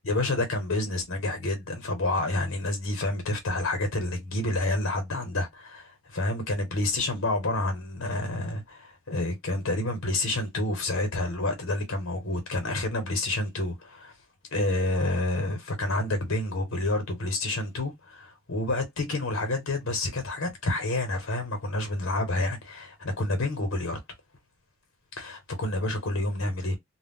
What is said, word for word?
يا باشا ده كان بيزنس ناجح جدا، فابو ع- يعني الناس دي فاهم بتفتح الحاجات اللي تجيب العيال لحد عندها. فاهم؟ كان البلاي ستيشن بقى عبارة عن آه، آه، كان تقريبا بلاي ستيشن اتنين في ساعتها، الوقت ده اللي كان موجود كان اخرنا بلاي ستيشن اتنين. آه، فكان عندك بينج وبلياردو وبلاي ستيشن اتنين، وبقى التيكن والحاجات ديت، بس كانت حاجات كحيانة فاهم، ما كناش بنلعبها يعني. احنا كنا بينج وبلياردو. فكنا يا باشا كل يوم نعمل ايه؟